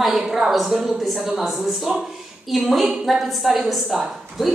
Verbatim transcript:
має право звернутися до нас з листом, і ми на підставі листа